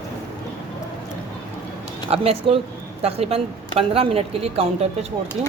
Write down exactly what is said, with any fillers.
अब मैं इसको तकरीबन पंद्रह मिनट के लिए काउंटर पे छोड़ती हूँ।